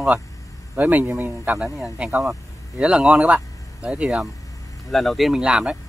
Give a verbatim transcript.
rồi. Với mình thì mình cảm thấy mình thành công rồi, thì rất là ngon các bạn. Đấy thì um, lần đầu tiên mình làm đấy.